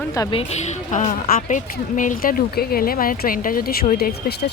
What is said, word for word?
তবে আপের মেলটা ঢুকে গেলে মানে ট্রেনটা যদি শহীদ এক্সপ্রেসটা